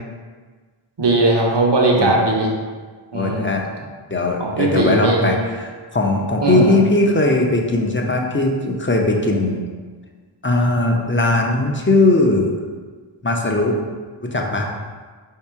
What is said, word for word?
ดีเลยครับเขาบริการดีอืโอ้มฮะเดี๋ยวของพี่เดี๋ยวจะตีนี่แวะลองไปของของพี่อืมที่พี่เคยไปกินใช่ปะพี่เคยไปกินอ่าร้านชื่อมาสรุรู้จักปะ